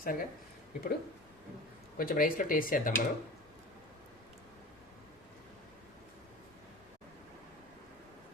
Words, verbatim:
సరిగా ఇప్పుడు కొంచెం రైస్లో టేస్ట్ చేద్దాం మనం.